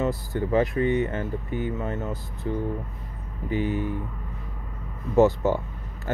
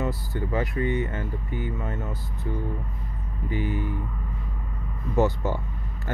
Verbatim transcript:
to the battery and the P minus to the bus bar.